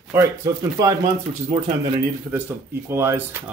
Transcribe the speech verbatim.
All right, so it's been five months, which is more time than I needed for this to equalize.